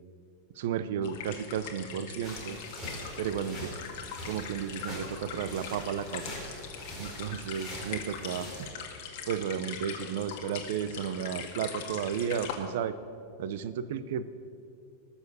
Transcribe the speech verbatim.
sumergido casi casi cien por ciento, pero igualmente, como quien dice, siempre toca traer la papa a la casa. Entonces me toca, pues obviamente decir, no, espérate, esto no me da plata todavía, o quién sabe. O sea, yo siento que el que